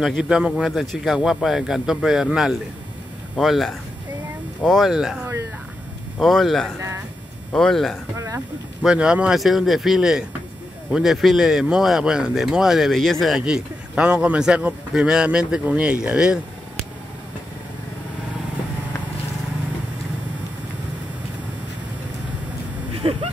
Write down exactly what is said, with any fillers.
Aquí estamos con esta chica guapa del Cantón Pedernales. Hola. Hola. Hola. Hola. Hola. Hola. Bueno, vamos a hacer un desfile, un desfile de moda, bueno, de moda, de belleza de aquí. Vamos a comenzar con, primeramente con ella, a ver.